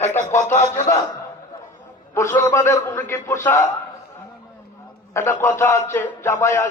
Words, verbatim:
একটা কথা আছে না, মুসলমানের মুরগি পোষা, একটা কথা আছে, জামাই